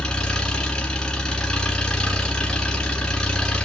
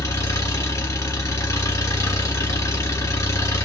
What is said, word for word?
(no speech)